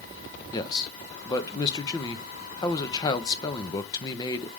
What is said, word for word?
Yes, but, Mister Jimmy, how is a child's spelling book to be made